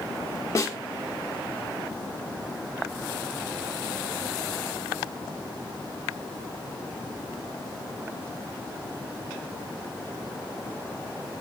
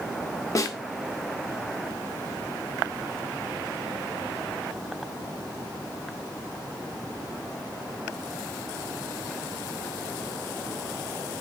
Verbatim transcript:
(no speech)